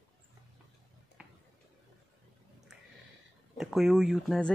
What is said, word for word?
Такое уютное